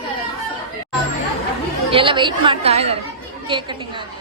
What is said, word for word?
ಎಲ್ಲ ವೆಯ್ಟ್ ಮಾಡ್ತಾ ಇದ್ದಾರೆ ಕೇಕ್ ಕಟಿಂಗ್ ಆಗಿ.